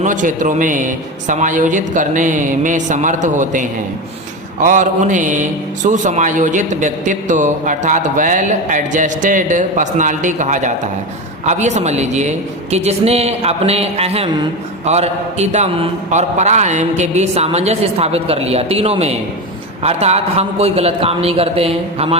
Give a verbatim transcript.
दोनों क्षेत्रों में समायोजित करने में समर्थ होते हैं और उन्हें सुसमायोजित व्यक्तित्व अर्थात वेल एडजस्टेड पर्सनालिटी कहा जाता है। अब ये समझ लीजिए कि जिसने अपने अहम और इदम और पराअहम के बीच सामंजस्य स्थापित कर लिया तीनों में, अर्थात हम कोई गलत काम नहीं करते हैं, हमारे